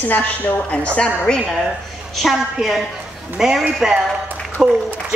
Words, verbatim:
International and San Marino champion Mary Bell Call